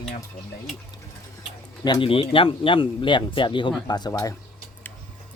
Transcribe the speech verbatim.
น้ำฝนไหนแม่นอยู่ดีย่ำย่ำแรงแซ่บดีเขาปลาสวาย